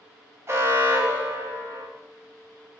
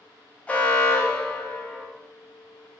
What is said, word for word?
(no speech)